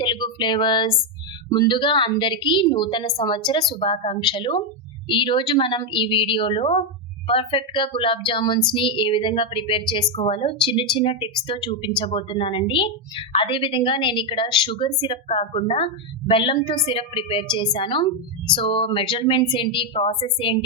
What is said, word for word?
Telugu flavours. ముందుగా అందరికీ నూతన సంవత్సర శుభాకాంక్షలు. ఈరోజు మనం ఈ వీడియోలో పర్ఫెక్ట్గా గులాబ్ జామున్స్ని ఏ విధంగా ప్రిపేర్ చేసుకోవాలో చిన్న చిన్న టిప్స్తో చూపించబోతున్నానండి. అదేవిధంగా నేను ఇక్కడ షుగర్ సిరప్ కాకుండా బెల్లంతో సిరప్ ప్రిపేర్ చేశాను. సో మెజర్మెంట్స్ ఏంటి, ప్రాసెస్ ఏంటి